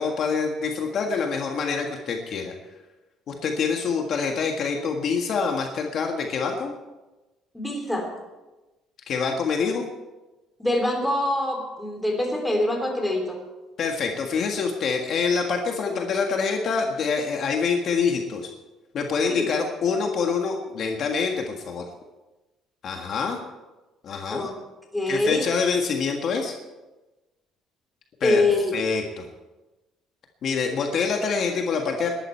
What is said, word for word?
para disfrutar de la mejor manera que usted quiera. ¿Usted tiene su tarjeta de crédito Visa, Mastercard de qué banco? Visa, ¿Qué banco me dijo? del banco, del B C P, del Banco de Crédito. Perfecto, fíjese usted, en la parte frontal de la tarjeta de- hay veinte dígitos. ¿Me puede Sí. indicar uno por uno lentamente, por favor? Ajá, ajá. Ok. ¿Qué fecha de vencimiento es? Eh, Perfecto. Mire, voltee la tarjeta y por la parte de